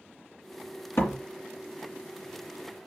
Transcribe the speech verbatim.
(no speech)